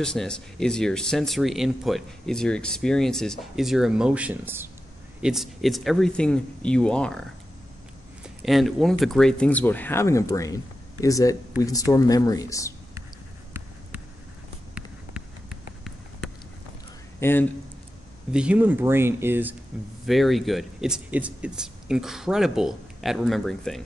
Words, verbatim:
consciousness, is your sensory input, is your experiences, is your emotions. It's, it's everything you are. And one of the great things about having a brain is that we can store memories. And the human brain is very good. It's, it's, it's incredible at remembering things.